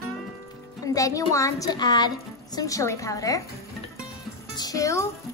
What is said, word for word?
And then you want to add some chili powder, two